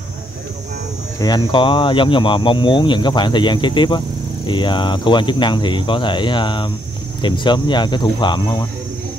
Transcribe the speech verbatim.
Thì anh có giống như mà mong muốn những cái khoảng thời gian kế tiếp á, thì uh, cơ quan chức năng thì có thể uh, tìm sớm ra cái thủ phạm không á?